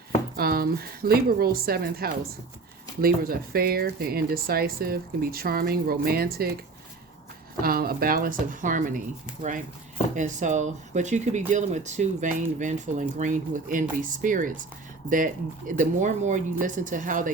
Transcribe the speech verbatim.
Um, Libra rules seventh house. Libras are fair, they're indecisive, can be charming, romantic, um, a balance of harmony, right? And so, but you could be dealing with two vain, vengeful, and green with envy spirits that the more and more you listen to how they